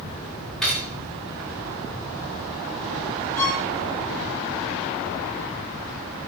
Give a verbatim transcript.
(no speech)